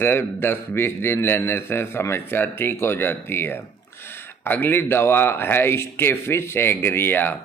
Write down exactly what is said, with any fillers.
सिर्फ दस बीस दिन लेने से समस्या ठीक हो जाती है। अगली दवा है स्टेफिस एग्रिया।